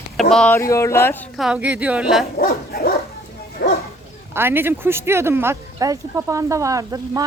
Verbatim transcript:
Bağırıyorlar, kavga ediyorlar. Anneciğim kuş diyordum bak. Belki papağanda vardır.